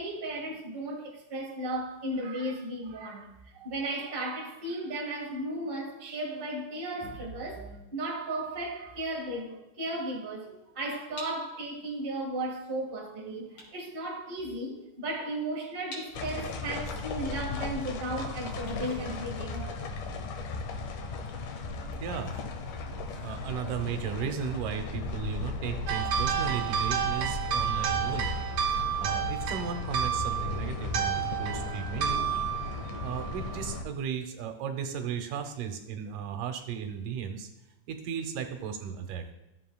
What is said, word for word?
Many parents don't express love in the ways we want. When I started seeing them as humans shaped by their struggles, not perfect caregiv- caregivers, I stopped taking their words so personally. It's not easy, but emotional distance helps you love them without absorbing everything. Yeah, uh, another major reason why people you know take things personally today is online bullying. Uh, if someone comments something negative on a post we made, uh, we disagrees uh, or disagrees harshly in uh, harshly in D Ms, it feels like a personal attack.